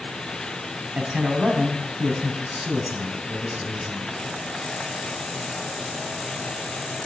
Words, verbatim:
At ten eleven, he attempted suicide for this reason.